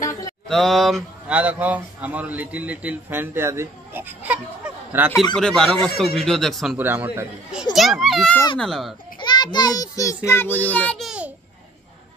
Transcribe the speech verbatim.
तो आ देखो आमर लिटिल लिटिल फैन टे आदि रातिर पूरे बारह बज तक वीडियो देखसन पूरे आमर टाइम विश्वास ना लगा मुई से बजे बोले